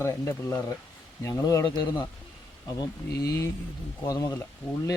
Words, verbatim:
എൻ്റെ പിള്ളേരുടെ ഞങ്ങൾ അവിടെ കയറുന്ന അപ്പം ഈ കോതമംഗല പുള്ളി